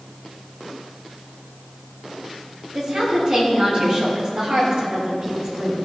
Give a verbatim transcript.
This help of taking onto your shoulders the hardest of other people's blues.